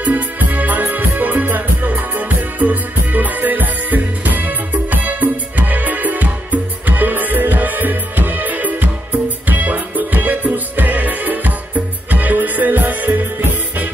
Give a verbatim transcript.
Al recordar los momentos dulce la sentí, dulce la sentí. Cuando tuve tus besos, dulce la sentí.